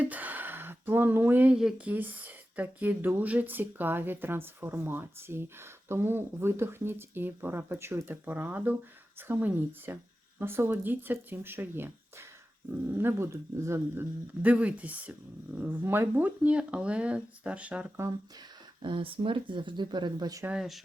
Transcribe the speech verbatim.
Планує якісь такі дуже цікаві трансформації. Тому видохніть і пора, почуйте пораду, схаменіться, насолодіться тим, що є. Не буду дивитись в майбутнє, але старший аркан смерть завжди передбачає, що